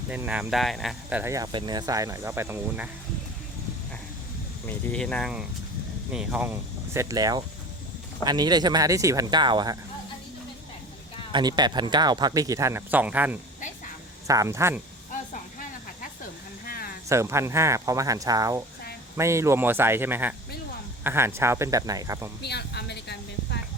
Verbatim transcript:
เล่นน้ำได้นะแต่ถ้าอยากเป็นเนื้อทรายหน่อยก็ไปตรงนู้นนะมีที่ให้นั่งนี่ห้องเสร็จแล้วอันนี้เลยใช่ไหมฮะที่สี่พันเก้าอะฮะอันนี้จะเป็นแปดพันเก้าอันนี้แปดพันเก้าพักได้กี่ท่านครับสองท่านได้สามสามท่านเออสองท่านนะคะถ้าเสริมพันห้าเสริมพันห้าพร้อมอาหารเช้าไม่รวมมอไซค์ใช่ไหมฮะไม่รวมอาหารเช้าเป็นแบบไหนครับผมมีอเมริกันเบรคฟาสต์